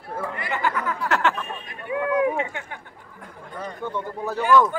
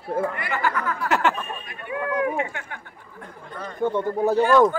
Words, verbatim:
Tuh, tutup bola Joko.